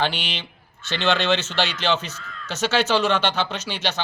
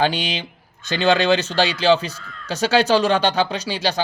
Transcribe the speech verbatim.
आणि शनिवार रविवारीसुद्धा इथले ऑफिस कसं काय चालू राहतात हा प्रश्न इथल्या